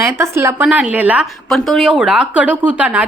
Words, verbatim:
तसला पण आणलेला, पण तो एवढा कडक होता ना